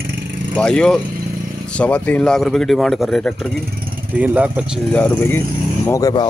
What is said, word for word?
भाइयों सवा तीन लाख रुपए की डिमांड कर रहे हैं ट्रैक्टर की, तीन लाख पच्चीस हज़ार रुपये की। मौके पर